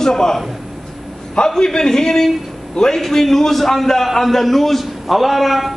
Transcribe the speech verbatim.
about it. Have we been hearing lately news on the on the news a lot of